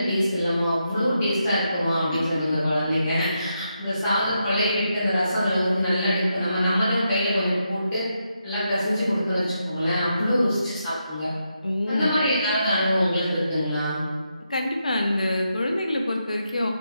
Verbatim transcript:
Taste இல்லம்மா, அவ்ளோ டேஸ்ட்டா இருக்குமா அப்படின்னு சொல்லுங்க குழந்தைங்க. அந்த சாதம் கொழைய விட்டு அந்த ரசம் அதில வந்து நல்லா நம்ம நம்மளே கையில கொஞ்சம் போட்டு நல்லா பெசஞ்சு குடுத்தோம்னு வச்சுக்கோங்களேன், அவ்ளோ ருசிச்சு சாப்பிடுங்க. அந்த ஓ! மாரி ஏதாவது அனுபவம் உங்களுக்கு இருக்குங்களா? கண்டிப்பா. அந்த குழந்தைகள பொறுத்தவரைக்கும்